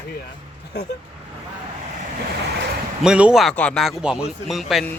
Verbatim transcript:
พี่นะมึงรู้ว่าก่อนมากูบอกมึงมึงเป็น